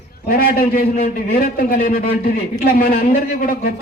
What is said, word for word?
పోరాటం చేసినటువంటి వీరత్వం కలిగినటువంటిది. ఇట్లా మన అందరికీ కూడా గొప్ప